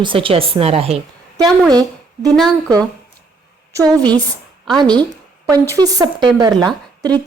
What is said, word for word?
दिवसाची असणार आहे। त्यामुळे दिनांक चोवीस आणि पंचवीस सप्टेंबरला तृतीय